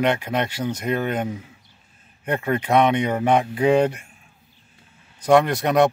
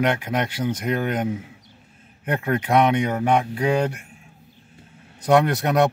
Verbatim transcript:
Net connections here in Hickory County are not good, so I'm just going to